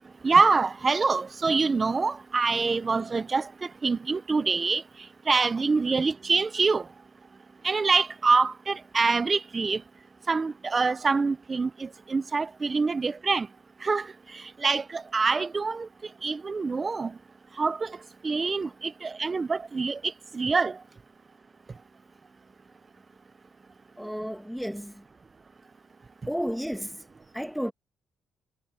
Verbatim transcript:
Yeah, hello. So, you know, I was uh, just uh, thinking today, traveling really changed you. And like after every trip, some uh, something is inside feeling a different. Like I don't even know how to explain it, and but re- it's real. Uh, yes. Oh, yes. I totally